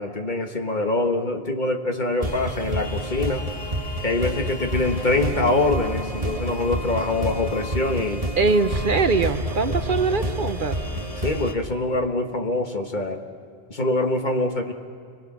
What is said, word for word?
atienden encima del otro. Este tipo de escenarios pasan en la cocina. Hay veces que te piden treinta órdenes, entonces nosotros trabajamos bajo presión y... ¿En serio? ¿Tantas órdenes juntas? Sí, porque es un lugar muy famoso, o sea, es un lugar muy famoso aquí.